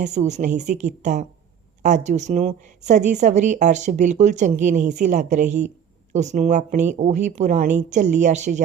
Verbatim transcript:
ਮਹਿਸੂਸ ਨਹੀਂ ਸੀ ਕੀਤਾ। ਅੱਜ ਉਸ ਨੂੰ ਸਜੀ ਸਵਰੀ ਅਰਸ਼ ਬਿਲਕੁਲ ਚੰਗੀ ਨਹੀਂ ਸੀ ਲੱਗ ਰਹੀ। ਉਸ ਨੂੰ ਆਪਣੀ ਉਹੀ ਪੁਰਾਣੀ ਝੱਲੀ ਅਰਸ਼